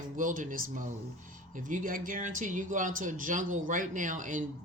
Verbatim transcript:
in wilderness mode. If you, I guarantee you go out to a jungle right now and